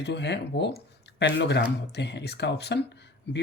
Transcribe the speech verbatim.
जो है वो पैरेललोग्राम होते हैं। इसका ऑप्शन बी